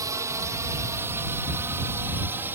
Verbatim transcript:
(no speech)